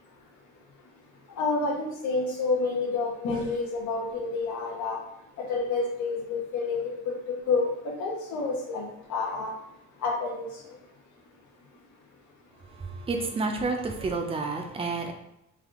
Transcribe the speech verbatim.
Uh, while you say so many documentaries about India and uh, it always leaves me feeling good to go, but also slight uh, uh, apprehension. It's natural to feel that, and